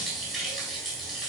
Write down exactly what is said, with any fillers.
(no speech)